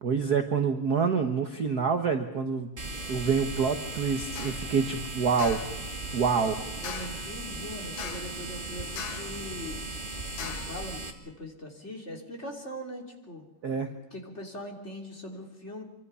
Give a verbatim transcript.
Pois é, quando, mano, no final, velho, quando vem o plot twist, eu fiquei tipo, uau, uau. Depois que tu assiste, é a explicação, né? Tipo, é. O que, que o pessoal entende sobre o filme.